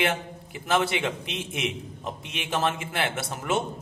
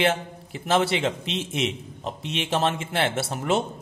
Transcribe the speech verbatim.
कितना बचेगा P A, और पी ए का मान कितना है दशमलव